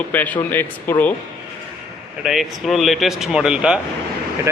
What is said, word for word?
Passion x pro, এটা x প্রোর latest মডেলটা।